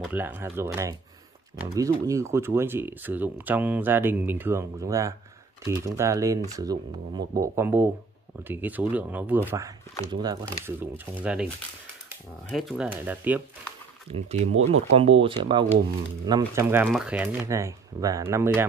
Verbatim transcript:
một lạng hạt dổi này, ví dụ như cô chú anh chị sử dụng trong gia đình bình thường của chúng ta thì chúng ta lên sử dụng một bộ combo thì cái số lượng nó vừa phải thì chúng ta có thể sử dụng trong gia đình. Hết chúng ta lại đặt tiếp. Thì mỗi một combo sẽ bao gồm năm trăm gam mắc khén như thế này và năm mươi gam